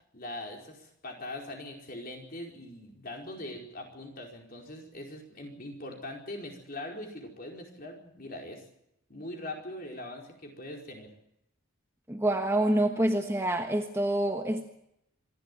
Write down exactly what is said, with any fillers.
La, esas patadas salen excelentes y dan donde apuntas. Entonces, eso es im- importante mezclarlo y si lo puedes mezclar, mira, es muy rápido el avance que puedes tener. Guau, no, pues o sea, esto es.